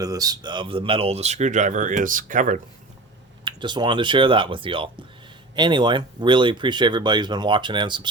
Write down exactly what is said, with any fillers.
of this of the metal of the screwdriver is covered. Just wanted to share that with y'all. Anyway, really appreciate everybody who's been watching and subscribing.